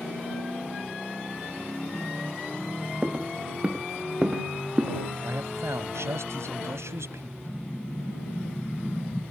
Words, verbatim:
I have found just as industrious people.